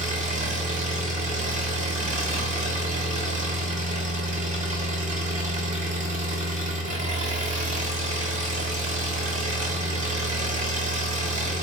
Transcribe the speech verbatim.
(no speech)